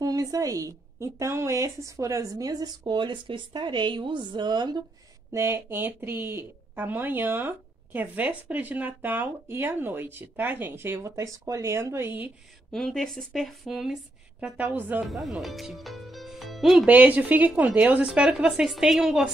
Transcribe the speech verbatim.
perfumes aí. Então, essas foram as minhas escolhas que eu estarei usando, né, entre amanhã, que é véspera de Natal, e à noite, tá, gente? Aí eu vou estar escolhendo aí um desses perfumes para estar usando à noite. Um beijo, fiquem com Deus, espero que vocês tenham gostado.